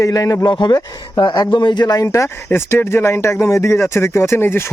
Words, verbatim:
এই লাইনে ব্লক হবে একদম। এই যে লাইনটা স্ট্রেট যে লাইনটা একদম এদিকে যাচ্ছে দেখতে পাচ্ছেন, এই যে